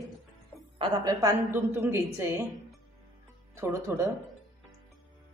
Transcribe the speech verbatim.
आता आपल्याला पाणी दुमटून घ्यायचं आहे थोडं थोडं.